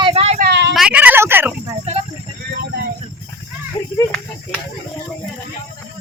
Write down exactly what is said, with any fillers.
Bye bye bye bye करा लवकर.